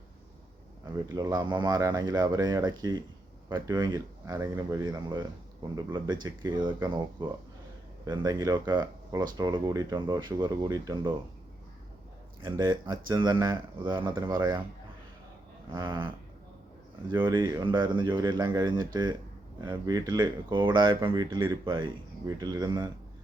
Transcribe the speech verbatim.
വീട്ടിലുള്ള അമ്മമാരാണെങ്കിൽ അവരെയും ഇടയ്ക്ക് പറ്റുമെങ്കിൽ ആരെങ്കിലും വഴി നമ്മൾ കൊണ്ട് ബ്ലഡ് ചെക്ക് ചെയ്തൊക്കെ നോക്കുക. എന്തെങ്കിലുമൊക്കെ കൊളസ്ട്രോൾ കൂടിയിട്ടുണ്ടോ, ഷുഗർ കൂടിയിട്ടുണ്ടോ. എൻ്റെ അച്ഛൻ തന്നെ ഉദാഹരണത്തിന് പറയാം, ജോലി ഉണ്ടായിരുന്നു, ജോലിയെല്ലാം കഴിഞ്ഞിട്ട് വീട്ടിൽ കോവിഡായപ്പം വീട്ടിലിരിപ്പായി. വീട്ടിലിരുന്ന്